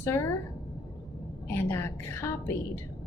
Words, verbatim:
and I copied